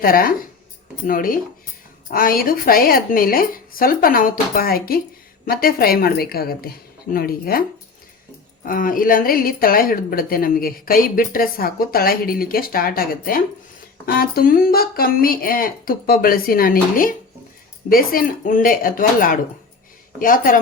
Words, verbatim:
ಥರ ನೋಡಿ ಇದು ಫ್ರೈ ಆದಮೇಲೆ ಸ್ವಲ್ಪ ನಾವು ತುಪ್ಪ ಹಾಕಿ ಮತ್ತೆ ಫ್ರೈ ಮಾಡಬೇಕಾಗತ್ತೆ ನೋಡಿ. ಈಗ ಇಲ್ಲಾಂದರೆ ಇಲ್ಲಿ ತಳ ಹಿಡಿದ್ಬಿಡುತ್ತೆ, ನಮಗೆ ಕೈ ಬಿಟ್ಟರೆ ಸಾಕು ತಳ ಹಿಡಿಲಿಕ್ಕೆ ಸ್ಟಾರ್ಟ್ ಆಗುತ್ತೆ. ತುಂಬ ಕಮ್ಮಿ ತುಪ್ಪ ಬಳಸಿ ನಾನಿಲ್ಲಿ ಬೇಸನ್ ಉಂಡೆ ಅಥವಾ ಲಾಡು ಯಾವ ಥರ